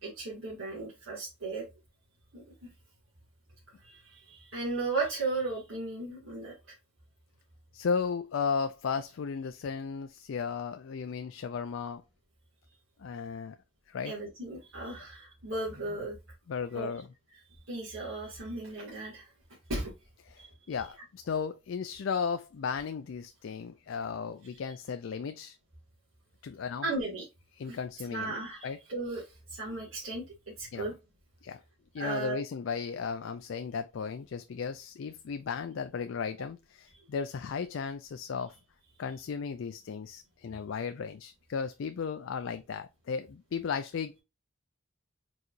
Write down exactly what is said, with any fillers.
It should be banned first there. And uh, what's your opinion on that? So, uh, fast food in the sense, yeah, you mean shawarma, uh, right? Everything, uh, burger or Burger. pizza or something like that. Yeah. So instead of banning this thing, uh, we can set limit to uh, now Uh, maybe in consuming it, uh, right? to some extent it's You know, good. yeah. You know the Uh, reason why um, I'm saying that point, just because if we ban that particular item, there's a high chances of consuming these things in a wide range because people are like that. They people actually